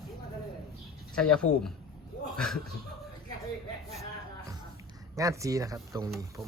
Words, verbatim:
ชัยภูมิงานสีนะครับตรงนี้ผม